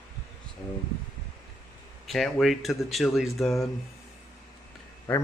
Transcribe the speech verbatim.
So can't wait till the chili's done.